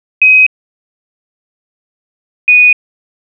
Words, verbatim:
(no speech)